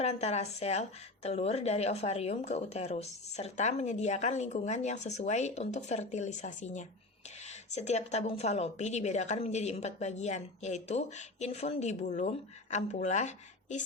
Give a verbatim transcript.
perantara sel telur dari ovarium ke uterus, serta menyediakan lingkungan yang sesuai untuk fertilisasinya. Setiap tabung falopi dibedakan menjadi empat bagian, yaitu infundibulum, ampula,